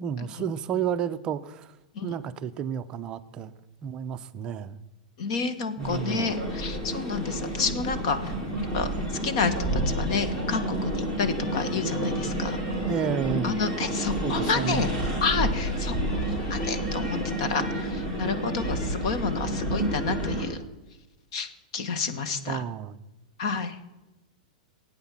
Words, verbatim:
うん、そそう言われると、なんか聞いてみようかなって思いますね。ねえ、なんかね、そうなんです。私もなんか、今、好きな人たちはね、韓国に行ったりとか言うじゃないですか。ええ、あの、え、そこそうでまで、すね。はい、そこまでと思ってたら、なるほど、すごいものはすごいんだなという気がしました。はい。はい。